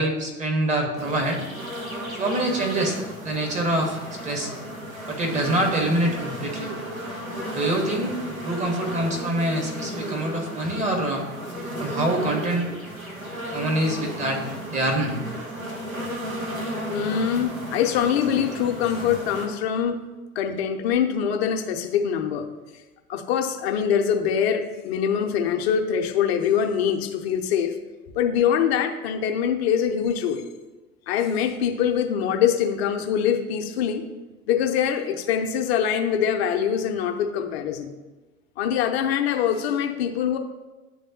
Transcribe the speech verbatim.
spend or provide so many changes the nature of stress, but it does not eliminate completely. Do you think true comfort comes from a specific amount of money, or uh, from how content someone is with that they earn? Mm, I strongly believe true comfort comes from contentment more than a specific number. Of course, I mean, there is a bare minimum financial threshold everyone needs to feel safe, but beyond that, contentment plays a huge role. I've met people with modest incomes who live peacefully because their expenses align with their values and not with comparison. On the other hand, I've also met people who